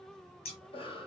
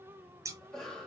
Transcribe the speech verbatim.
(no speech)